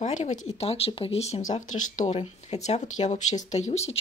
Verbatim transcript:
паривать и также повесим завтра шторы. Хотя вот я вообще стою сейчас